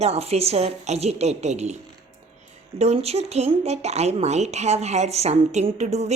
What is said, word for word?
The officer agitatedly. Don't you think that I might have had something to do with